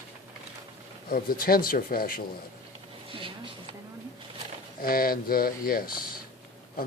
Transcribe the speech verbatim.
of the tensor fascia ladder. Yeah, is that on here? And uh, yes.